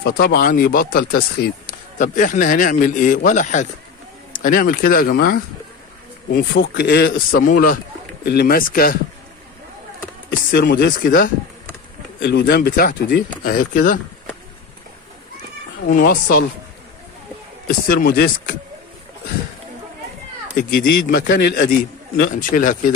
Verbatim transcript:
فطبعا يبطل تسخين. طب احنا هنعمل ايه؟ ولا حاجه، هنعمل كده يا جماعه ونفك ايه الصاموله اللي ماسكه السيرمو ديسك ده، الودان بتاعته دي اهي كده، ونوصل السيرمو ديسك الجديد مكان القديم، نشيلها كده.